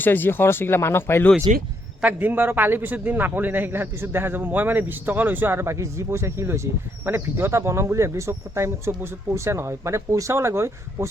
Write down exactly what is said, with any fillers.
যি খৰচ সেইগিলা মানস ভাই লৈছে তাক দিম বাৰু পালি পিছত দিম নাপালি নাই সেইগিলা পিছত দেখা যাব মই মানে বিশ টকা লৈছোঁ আৰু বাকী যি পইচা সি লৈছে মানে ভিডিঅ' এটা বনাম বুলি ভাবি চব টাইমত চব বস্তু পইচা নহয় মানে পইচাও লাগে